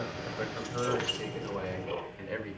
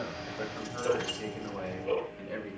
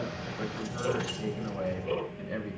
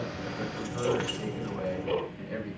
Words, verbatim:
but from her it's taken away and everything.